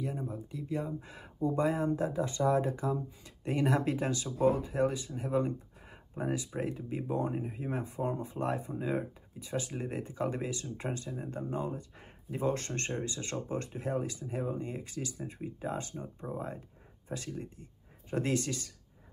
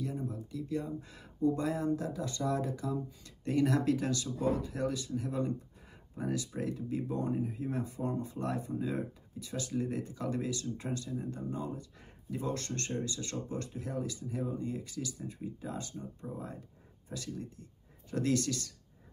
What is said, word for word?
Bhaktivyam Ubayanta Dasadakam. The inhabitants of both hellish and heavenly planets pray to be born in a human form of life on earth, which facilitate the cultivation of transcendental knowledge. Devotion service as opposed to hellish and heavenly existence, which does not provide facility. So this is